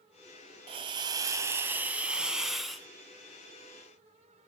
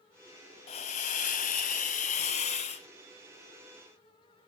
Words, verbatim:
(no speech)